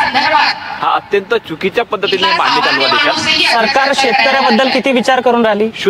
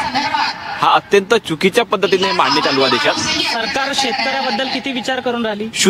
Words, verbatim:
हा अत्यंत चुकीच्या पद्धतीने मांडणी चालू आहे देशात. सरकार शेतकऱ्याबद्दल किती विचार करून राहिली.